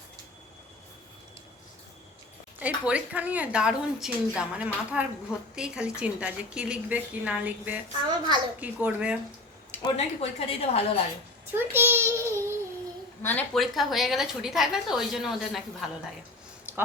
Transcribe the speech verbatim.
এই পরীক্ষা নিয়ে দারুণ চিন্তা, মানে মাথার ভর্তি খালি চিন্তা যে কি লিখবে কি না লিখবে, আমার ভালো কি করবে। ওর নাকি পরীক্ষা দিতে ভালো লাগে, ছুটি মানে পরীক্ষা হয়ে গেলে ছুটি থাকবে তো ওই জন্য ওদের নাকি ভালো লাগে।